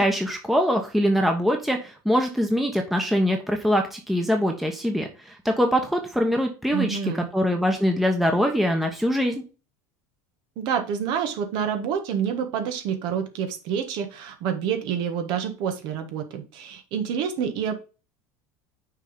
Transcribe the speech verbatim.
в школах или на работе может изменить отношение к профилактике и заботе о себе. Такой подход формирует привычки, Мгм. которые важны для здоровья на всю жизнь. Да, ты знаешь, вот на работе мне бы подошли короткие встречи в обед или вот даже после работы. Интересный и